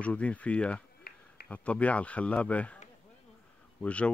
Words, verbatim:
موجودين فيها الطبيعة الخلابة والجو